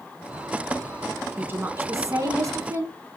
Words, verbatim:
Pretty much the same, Mister Flynn.